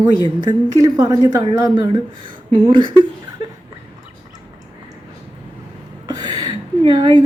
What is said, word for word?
ഓ എന്തെങ്കിലും പറഞ്ഞ് തള്ളാന്നാണ് നൂറ്. ഞാൻ